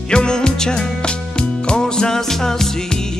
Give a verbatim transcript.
Io muchas cosas así.